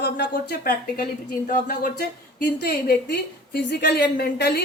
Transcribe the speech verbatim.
ভাবনা করছে, প্র্যাকটিক্যালি চিন্তা ভাবনা করছে, কিন্তু এই ব্যক্তি ফিজিক্যালি এন্ড মেন্টালি